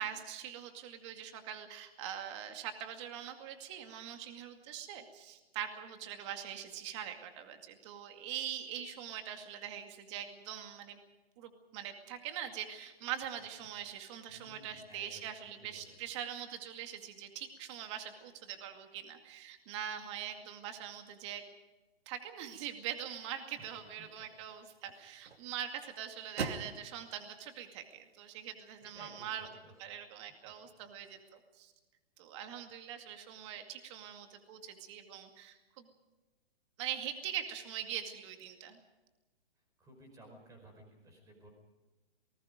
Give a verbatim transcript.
First ছিল হচ্ছে হলো গিয়ে ওই যে সকাল আ সাতটা বাজে রওনা করেছি ময়মনসিংহের উদ্দেশ্যে। তারপর হচ্ছে হলো গিয়ে বাসায় এসেছি সাড়ে এগারোটা বাজে। তো এই, এই সময়টা আসলে দেখা গেছে যে একদম মানে পুরো মানে থাকে না যে মাঝামাঝি সময় এসে সন্ধ্যার সময়টাতে এসে আসলে বেশ প্রেশারের মধ্যে চলে এসেছি যে ঠিক সময়ে বাসায় পৌঁছতে পারবো কিনা। না হয় একদম বাসার মধ্যে যে এক থাকে না যে বেদম মার খেতে হবে এরকম একটা অবস্থা। মার কাছে তো আসলে দেখা যায় যে সন্তানরা ছোটই থাকে। তো সেক্ষেত্রে দেখা যায় মা মারও দিতে পারে এরকম একটা অবস্থা হয়ে যেত। তো আলহামদুলিল্লাহ আসলে সময়ে ঠিক সময়ের মধ্যে পৌঁছেছি এবং খুব মানে হেক্টিক একটা সময় গিয়েছিল ওই দিনটা। খুবই চমৎকারভাবে কিন্তু আসলে ব